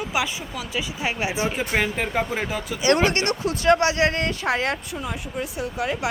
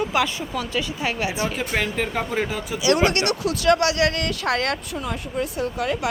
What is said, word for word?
পাঁচশো পঞ্চাশে থাকবে। এটা হচ্ছে প্যান্টের কাপড়, এটা হচ্ছে এগুলো কিন্তু খুচরা বাজারে সাড়ে আটশো নয়শো করে সেল করে।